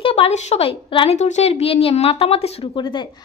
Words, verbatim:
বাড়ির সবাই রানী দুর্জয়ের বিয়ে নিয়ে মাতামাতি শুরু করে দেয়।